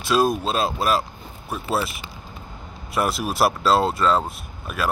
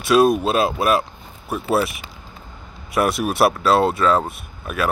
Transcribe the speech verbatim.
Two, what up, what up? Quick question. Trying to see what type of dog drivers I got